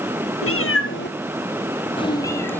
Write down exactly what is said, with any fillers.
(no speech)